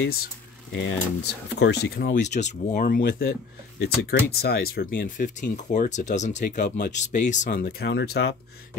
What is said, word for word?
And of course you can always just warm with it. It's a great size for being fifteen quarts. It doesn't take up much space on the countertop.